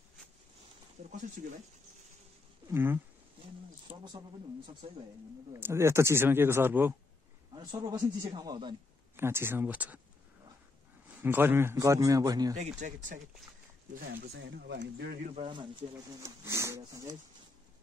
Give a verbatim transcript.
यस्तो चिसोमा के को सर्प हो? सर्प बस्ने चिसो ठाउँमा हो त नि। कहाँ चिसोमा बस्छ? गर्मी गर्मीमा बस्ने हो। ट्र्याक ट्र्याक ट्र्याक यो चाहिँ हाम्रो चाहिँ हैन। अब हामी बियर गिल पारामा हामी चाहिँ